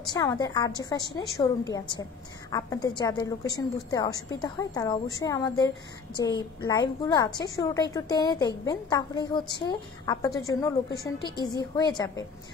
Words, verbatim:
হচ্ছে আমাদের আরজে ফ্যাশনের শোরুমটি আছে। আপনাদের যাদের লোকেশন বুঝতে অসুবিধা হয় তারা অবশ্যই আমাদের যে লাইভগুলো আছে শুরুটা একটু টেনে দেখবেন, তাহলেই হচ্ছে আপনাদের জন্য লোকেশনটি ইজি হয়ে যাবে।